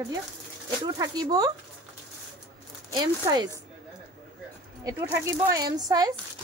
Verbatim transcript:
দিয়া এটো থাকিব এম সাইজ এটো থাকিব এম সাইজ